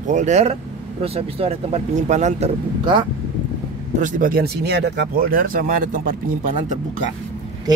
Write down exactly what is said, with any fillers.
holder. Terus habis itu ada tempat penyimpanan terbuka. Terus di bagian sini ada cup holder sama ada tempat penyimpanan terbuka.